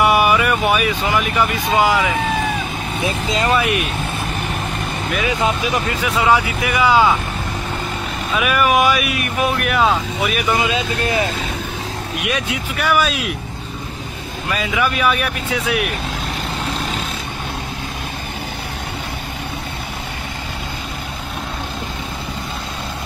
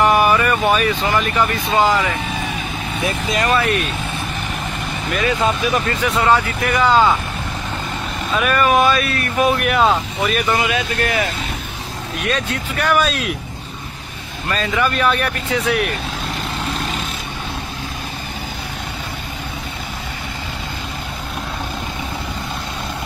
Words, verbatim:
अरे भाई सोनालिका भी सवार है, देखते हैं भाई। मेरे हिसाब से तो फिर से स्वराज जीतेगा। अरे भाई हो गया, और ये दोनों रह चुके हैं, ये जीत चुका है भाई। महिंद्रा भी आ गया पीछे से।